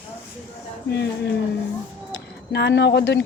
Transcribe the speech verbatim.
Hmm. Na ano ako dun